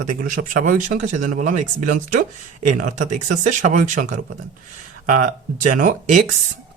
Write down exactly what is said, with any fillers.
এগুলো সব স্বাভাবিক সংখ্যা, সেজন্য বললাম এক্স বিলংস টু এন, অর্থাৎ এক্স হচ্ছে স্বাভাবিক সংখ্যার উপাদান। যেন এক্স